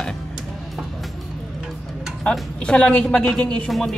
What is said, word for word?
At isa lang yung magiging issue mo